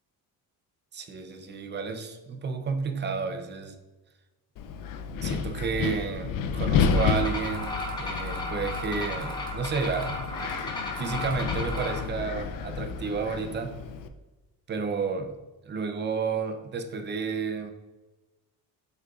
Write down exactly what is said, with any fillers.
Sí, sí, sí, igual es un poco complicado a veces. Siento que conozco a alguien, eh, puede que, no sé, a- físicamente me parezca atractiva ahorita, pero luego, después de